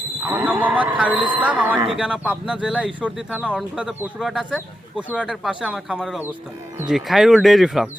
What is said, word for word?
আমার নাম মোহাম্মদ খায়রুল ইসলাম। আমার ঠিকানা পাবনা জেলা ঈশ্বরদী থানা অরণখোলাতে পশুরহাট আছে, পশুরহাটের পাশে আমার খামারের অবস্থান। জি, খায়রুল ডেইরি ফার্ম।